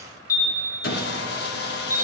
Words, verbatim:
(no speech)